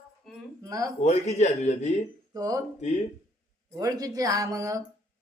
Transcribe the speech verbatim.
मग ओळखीची आहे तुझ्या ती तो ती ओळखीची आहे मग